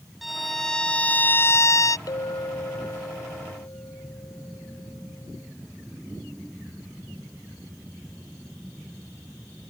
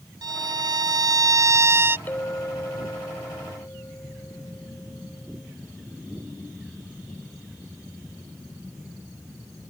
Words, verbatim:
(no speech)